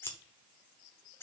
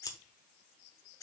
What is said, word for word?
(no speech)